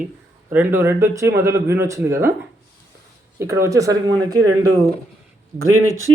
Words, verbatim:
రెండు రెడ్ వచ్చి మధ్యలో గ్రీన్ వచ్చింది కదా, ఇక్కడ వచ్చేసరికి మనకి రెండు గ్రీన్ ఇచ్చి